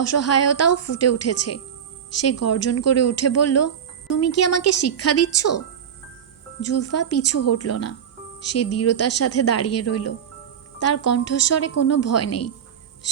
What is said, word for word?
অসহায়তাও ফুটে উঠেছে। সে গর্জন করে উঠে বলল, তুমি কি আমাকে শিক্ষা দিচ্ছ? জুলফা পিছু হটল না। সে দৃঢ়তার সাথে দাঁড়িয়ে রইল। তার কণ্ঠস্বরে কোনো ভয় নেই।